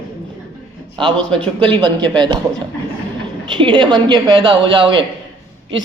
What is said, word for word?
आप उसमें छुपकली बन के पैदा हो जाओ, कीड़े बन के पैदा हो जाओगे।